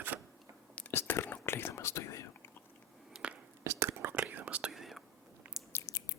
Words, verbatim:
Esternocleidomastoideo. Esternocleidomastoideo.